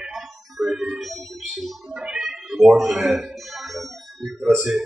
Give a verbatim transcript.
foi do Espírito Santo. Morto, né? E para ser